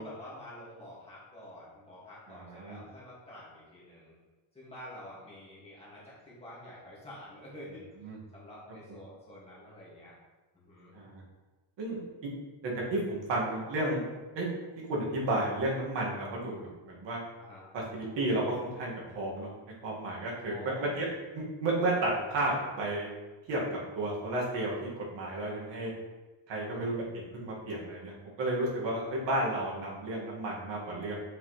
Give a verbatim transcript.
แบบว่ามาลงหอพักก่อนหอพักก่อนเสร็จแล้วอาค่อยมากลั่นอีกทีหนึ่งซึ่งบ้านเราอะมีมีอาณาจักรที่กว้างใหญ่ไพศาลเลยอืมสำหรับในโซครับผมนโซนนั้นอะไรอย่างเงี้ยอือฮึอาซึ่งอีกแต่จากที่ผมฟังเรื่องเอ๊ะที่คุณอธิบายเรื่องน้ำมันเราก็ดูแบบเหมือนว่าอะฮะฟัซิลิตีเราก็ค่อนข้างจะพร้อมเนาะในความหมายก็คือเมื่อเมื่อเทียบอือเมื่อเมื่อตัดภาพไปเทียบกับตัวโซลาร์เซลล์ที่กฎหมายเรายังให้ใครก็ไม่รู้แบบติดเพิ่งมาเปลี่ยนอะไรเนี่ยผมก็เลยรู้สึกว่าเฮ้ยบ้านเรานำเรื่องน้ำมันมากกว่าเรื่อง